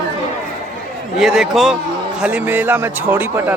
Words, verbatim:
ये देखो खाली मेला में छौड़ी पटा